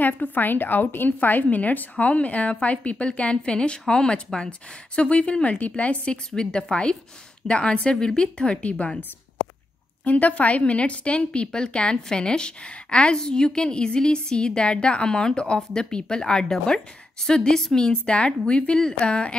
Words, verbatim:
have to find out in five minutes how uh, five people can finish how much buns. So we will multiply six with the five. The answer will be thirty buns. In the five minutes, ten people can finish. As you can easily see that the amount of the people are double. So this means that we will uh,